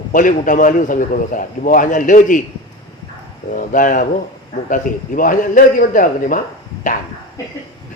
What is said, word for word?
paling utama lu sambil kau besar. Di bawahnya leji. Dan apa? Muktasib. Di bawahnya leji betul ke lima? Tan.